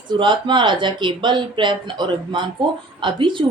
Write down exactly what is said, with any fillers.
दुरात्मा राजा के बल, प्रयत्न और अभिमान को अभी